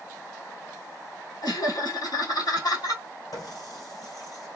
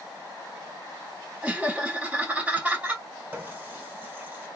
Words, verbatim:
(no speech)